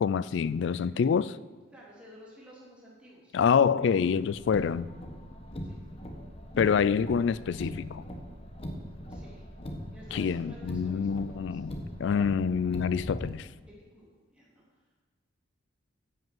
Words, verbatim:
¿Cómo así? ¿De los antiguos? Claro, o sea, de los filósofos antiguos. Ah, ok, ellos fueron. Sí, Pero hay alguno en específico. sí. Ya estamos ¿Quién? hablando de esos. Mm, mm, Aristóteles. Muy bien, ¿no?